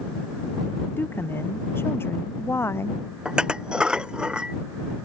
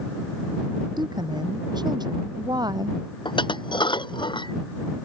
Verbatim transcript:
Do come in. Children, why?